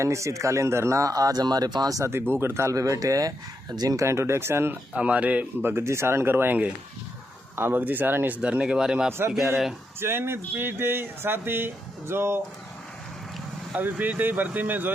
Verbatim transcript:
अनिश्चितकालीन धरना। आज हमारे पांच साथी भूख हड़ताल पे बैठे हैं, जिनका इंट्रोडक्शन हमारे भगत जी सारण करवाएंगे। हाँ भगत जी सारण, इस धरने के बारे में आप क्या रहे हैं? चयनित पीटीआई साथी जो अभी पीटीआई भर्ती में जो